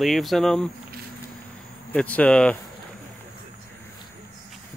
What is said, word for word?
leaves in them. It's a